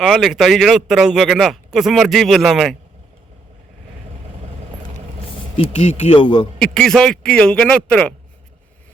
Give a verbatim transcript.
ਆਹ ਲਿਖਤਾ ਜੀ ਜਿਹੜਾ ਉੱਤਰ ਆਊਗਾ ਕਹਿੰਦਾ ਕੁਛ ਮਰਜ਼ੀ ਬੋਲਾਂ ਮੈਂ ਇੱਕੀ ਇੱਕੀ ਆਊਗਾ ਇੱਕੀ ਸੌ ਇੱਕੀ ਆਊ ਕਹਿੰਦਾ ਉੱਤਰ